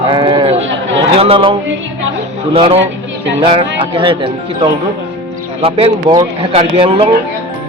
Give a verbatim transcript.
Rodion nalong, sunarong, singar, akihay dan kitong du, lapeng bor Karbi Anglong